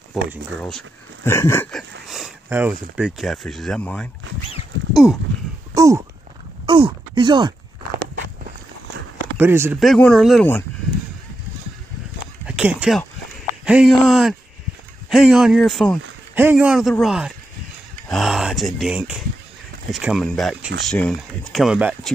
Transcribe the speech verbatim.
boys and girls. That was a big catfish. Is that mine? Ooh, ooh, ooh, he's on. But is it a big one or a little one? I can't tell. Hang on. Hang on to your phone. Hang on to the rod. Ah, it's a dink. It's coming back too soon. It's coming back too